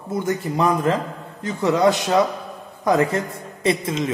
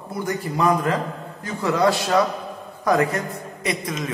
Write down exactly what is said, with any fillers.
buradaki mandren yukarı aşağı hareket ettiriliyor.